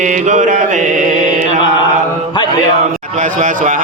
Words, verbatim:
गुरवे नमः हरि ओम स्वाहा स्वाहा